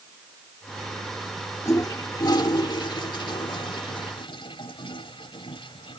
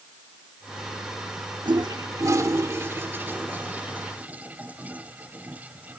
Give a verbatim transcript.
(no speech)